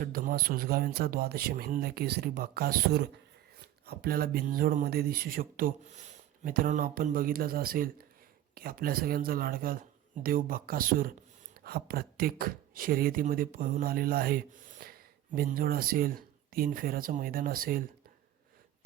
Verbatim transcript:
धमा सोसगाव यांचा द्वादशम हिंद केसरी बकासूर आपल्याला बिनजोडमध्ये दिसू शकतो। मित्रांनो, आपण बघितलंच असेल की आपल्या सगळ्यांचा लाडका देव बकासूर हा प्रत्येक शर्यतीमध्ये पळून आलेला आहे। बिनजोड असेल, तीन फेऱ्याचं मैदान असेल,